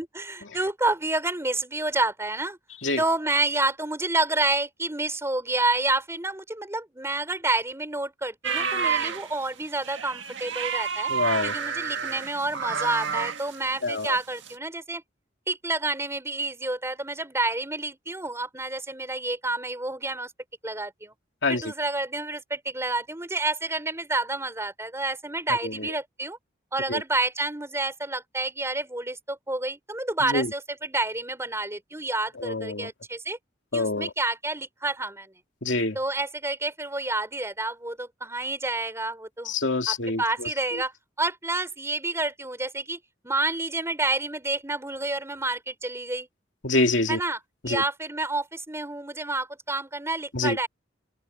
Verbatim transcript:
तो कभी अगर मिस भी हो जाता है ना, जी। तो मैं या तो मुझे लग रहा है कि मिस हो गया है या फिर ना मुझे मतलब मैं अगर डायरी में नोट करती हूँ ना, तो मेरे लिए वो और भी ज़्यादा कंफर्टेबल रहता है, वाओ! क्योंकि मुझे लिखने में और मज़ा आता है। तो मैं फिर क्या क्या बात करती हूँ ना, जैसे टिक लगाने में भी ईज़ी होता है, तो मैं जब डायरी में लिखती हूँ अपना, जैसे मेरा ये काम है, वो हो गया, मैं उस पे टिक लगाती हूँ। हाँ फिर जी, दूसरा करती हूँ, फिर उस पे टिक लगाती हूँ। मुझे ऐसे करने में ज़्यादा मज़ा आता है, तो ऐसे मैं हाँ डायरी जी, भी रखती हूँ। और जी, अगर बाय चांस मुझे ऐसा लगता है कि अरे वो लिस्ट तो खो गई, तो मैं दोबारा जी। से उसे फिर डायरी में बना लेती हूँ, याद कर कर के ओह! अच्छे से कि उसमें ओह! क्या-क्या लिखा था मैंने। जी, तो ऐसे करके फिर वो याद ही रहता है, अब वो तो कहाँ ही जाएगा, वो तो सो आपके स्वीट, पास सो ही रहेगा। स्वीट। और प्लस ये भी करती हूँ, जैसे कि मान लीजिए मैं डायरी में देखना भूल गई और मैं मार्केट चली गई, जी, जी, है जी। ना? जी, या फिर मैं ऑफिस में हूँ, मुझे वहाँ कुछ काम करना है, लिखा जी, डायरी,